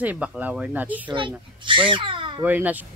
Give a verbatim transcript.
Say bakla, we're not it's sure like, na. We're, we're not sure.